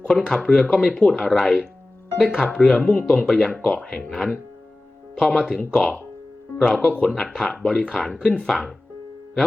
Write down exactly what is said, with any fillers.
คนขับเรือก็ไม่พูดอะไรได้ขับเรือมุ่งตรงไปยังเกาะแห่งนั้นพอมาถึงเกาะเราก็ขนอัฐบริขารขึ้นฝั่งแล้ว